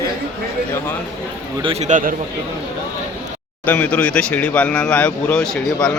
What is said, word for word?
Video सीधा धर फक्त. तर मित्र इथं शेळी पालनाचं आहे, पुरं शेळी पालन